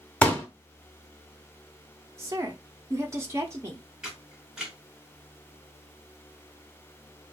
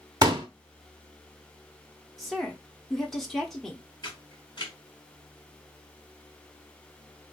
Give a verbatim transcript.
Sir, you have distracted me.